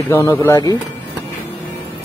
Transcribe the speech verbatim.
गाउनको लागि